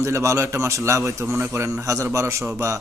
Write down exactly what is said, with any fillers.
দিলে ভালো একটা মাসের লাভ হইতো, মনে করেন হাজার বারোশো বা